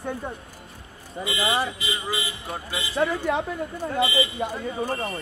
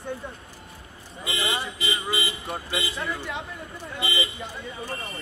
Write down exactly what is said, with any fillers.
Centre sir, children God bless you. Sir यहाँ पे रहते ना, यहाँ पे ये दोनों का